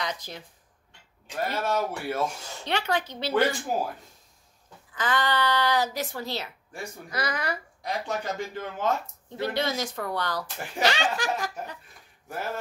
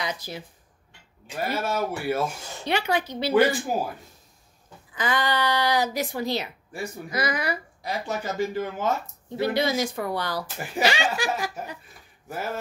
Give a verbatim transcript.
at you. That you, I will. You act like you've been Which doing... one? Uh, this one here. This one here? Uh-huh. Act like I've been doing what? You've doing been doing this, this for a while. That